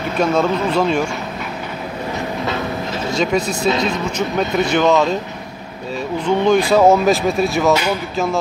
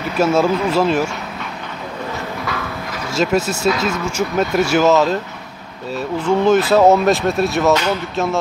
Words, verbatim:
Dükkanlarımız uzanıyor. Cephesi sekiz buçuk metre civarı, uzunluğu ise on beş metre civarı olan dükkanlar.